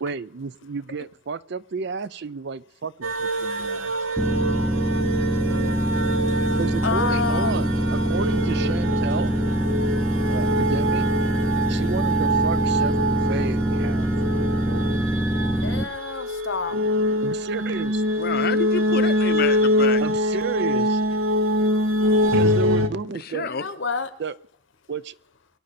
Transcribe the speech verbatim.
Wait, you, you get fucked up the ass, or you like fucking people in the ass? Because according, um, according to Chantel, uh, Demi, she wanted to fuck Seven Faye in the ass. Ew, stop. I'm serious. Wow, how did you put that name out in the back? I'm serious. Because there were rumors. You know what? That, which